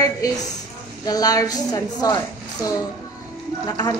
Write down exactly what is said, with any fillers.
Is the large sensor. So, nakahanap